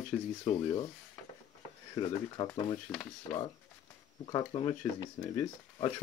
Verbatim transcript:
çizgisi oluyor. Şurada bir katlama çizgisi var. Bu katlama çizgisini biz açı